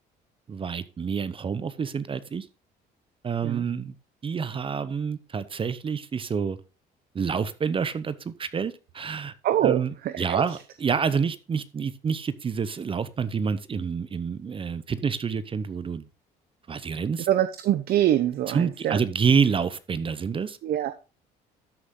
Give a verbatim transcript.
weit mehr im Homeoffice sind als ich. Ja. Ähm, die haben tatsächlich sich so Laufbänder schon dazugestellt. Oh, Ähm, ja, echt? ja, also nicht nicht nicht nicht jetzt dieses Laufband, wie man's im im, äh, Fitnessstudio kennt, wo du quasi rennst. Sondern zum Gehen so Zum eins, G also ja? Geh-Laufbänder sind es. Ja.